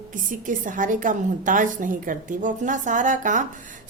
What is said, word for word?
किसी के सहारे का मोहताज नहीं करती, वो अपना सारा काम